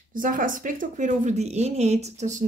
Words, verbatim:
Dus dat gaat, spreekt ook weer over die eenheid tussen